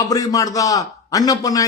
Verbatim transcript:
robbery ಮಾಡ್ದ ಅಣ್ಣಪ್ಪ ನಾಯ್ಕ